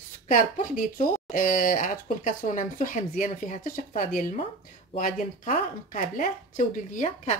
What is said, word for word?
السكر بوحديتو آه غتكون الكاسرونه ممسوحه مزيان ما فيها حتى شي قطره ديال الماء، وغادي نبقى مقابله حتى ولي ليا أربعين